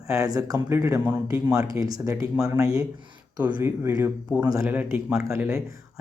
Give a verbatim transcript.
As a completed म्हणून tick mark येईल. सध्या टिक मार्क नाही आहे, तो व्हि व्हिडिओ पूर्ण झालेला आहे, टिक मार्क आलेला आहे.